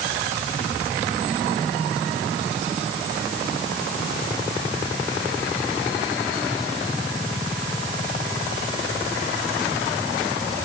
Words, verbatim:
(no speech)